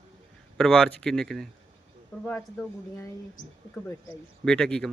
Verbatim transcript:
ਪਰਿਵਾਰ 'ਚ ਕਿੰਨੇ ਕਿੰਨੇ? ਪਰਿਵਾਰ 'ਚ ਦੋ ਗੁੜੀਆਂ ਨੇ ਜੀ, ਇੱਕ ਬੇਟਾ ਜੀ। ਬੇਟਾ ਕੀ ਕੰਮ